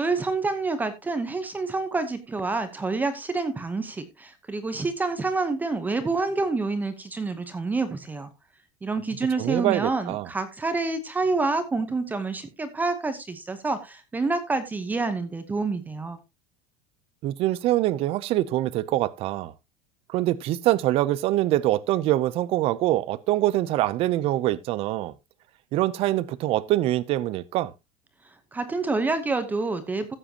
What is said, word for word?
성장률 같은 핵심 성과 지표와 전략 실행 방식, 그리고 시장 상황 등 외부 환경 요인을 기준으로 정리해 보세요. 이런 한번 기준을 정리해 세우면 봐야겠다. 각 사례의 차이와 공통점을 쉽게 파악할 수 있어서 맥락까지 이해하는 데 도움이 돼요. 기준을 세우는 게 확실히 도움이 될 것 같아. 그런데 비슷한 전략을 썼는데도 어떤 기업은 성공하고 어떤 곳은 잘 안 되는 경우가 있잖아. 이런 차이는 보통 어떤 요인 때문일까? 같은 전략이어도 내부